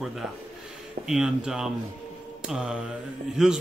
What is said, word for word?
for that. And um, uh, his